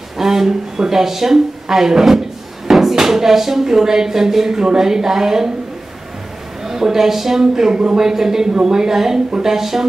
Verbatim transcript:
and potassium iodide. See, potassium chloride contain chloride ion, potassium bromide contain bromide ion, potassium